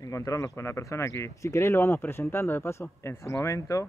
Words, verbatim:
encontrarnos con la persona que... Si querés lo vamos presentando de paso. En su momento